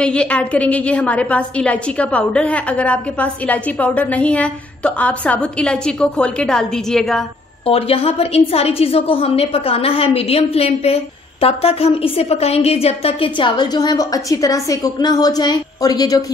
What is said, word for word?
ये ऐड करेंगे, ये हमारे पास इलायची का पाउडर है। अगर आपके पास इलायची पाउडर नहीं है तो आप साबुत इलायची को खोल के डाल दीजिएगा। और यहाँ पर इन सारी चीजों को हमने पकाना है मीडियम फ्लेम पे। तब तक हम इसे पकाएंगे जब तक कि चावल जो हैं वो अच्छी तरह से कुक ना हो जाएं। और ये जो